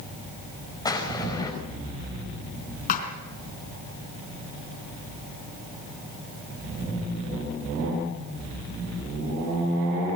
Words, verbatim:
(no speech)